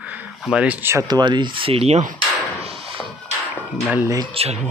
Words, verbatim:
हमारे छत वाली सीढ़ियाँ। मैं ले चलूँ।